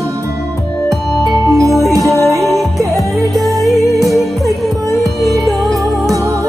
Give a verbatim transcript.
người đây kể đây cách mấy đó